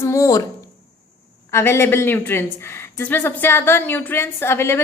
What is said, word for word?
मोर available nutrients, जिसमें सबसे ज्यादा न्यूट्रिएंट्स अवेलेबल